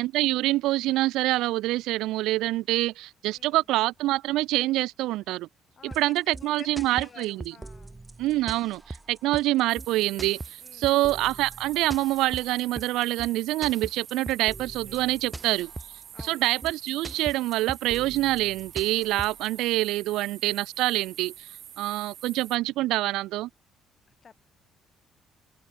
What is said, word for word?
ఎంత యూరిన్ పోసినా సరే అలా వదిలేసేయడము, లేదంటే జస్ట్ ఒక క్లాత్ మాత్రమే చేంజ్ చేస్తూ ఉంటారు. ఆ! ఇప్పుడంతా జస్ట్ టెక్నాలజీ చూడడానికి మారిపోయింది. ఆ! హ్మ్. అవును. టెక్నాలజీ మారిపోయింది. సో, ఆ ఫ్యా అంటే అమ్మమ్మ వాళ్ళు గాని, మదర్ వాళ్ళు గాని నిజంగానే మీరు చెప్పినట్టు డైపర్స్ ఒద్దు అనే చెప్తారు. సో, అవును. డైపర్స్ యూజ్ చేయడం వల్ల ప్రయోజనాలేంటి? లా అంటే లేదు అంటే నష్టాలేంటి? ఆహ్, కొంచెం పంచుకుంటావా నాతో? తప్